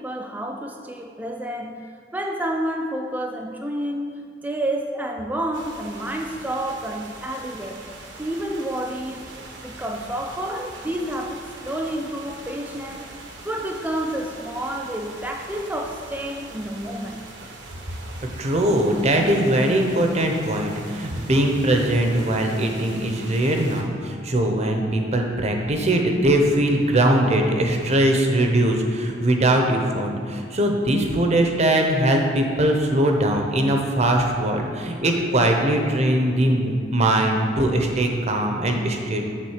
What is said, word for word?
how to stay present. When someone focuses on chewing, taste and warmth, the mind stops running everywhere. Even worries become softer. These habits slowly improve patience. Food becomes a small daily practice of staying in the moment. True, that is very important point. Being present while eating is rare now. So when people practice it, they feel grounded, stress reduced without effort. So this food style help people slow down in a fast world. It quietly trains the mind to stay calm and steady.